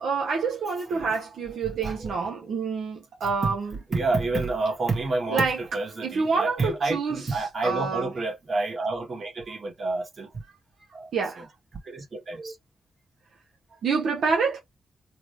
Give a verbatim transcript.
Uh, I just wanted to ask you a few things now. Mm, um, Yeah, even uh, for me, my mom like, prepares the if you tea. I wanted to I I, choose, I know how to uh, prep. I, I know how to make a tea, but uh, still, uh, yeah, so it is good times. do you prepare it?